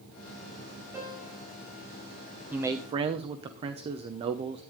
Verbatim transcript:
He made friends with the princes and nobles